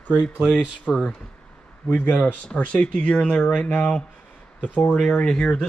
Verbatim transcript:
Great place for, we've got our, our safety gear in there right now. The forward area here, this